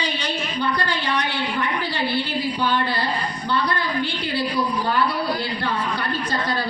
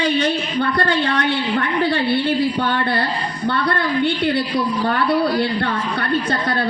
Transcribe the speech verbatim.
மகர யாழில் வண்டுகள் இனிது பாட மகரம் மீட்டிருக்கும் மாதோ என்றான் கவி சக்கரவர்த்தி.